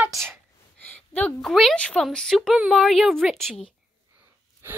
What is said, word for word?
The Grinch from Super Mario Richie.